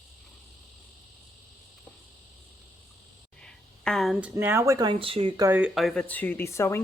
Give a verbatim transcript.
And now we're going to go over to the sewing